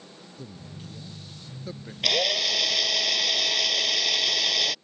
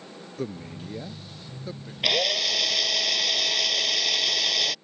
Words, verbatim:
The media, the print.